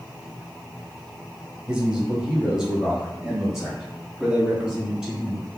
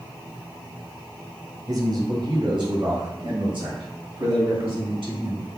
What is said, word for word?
His musical heroes were Bach and Mozart, for they represented to him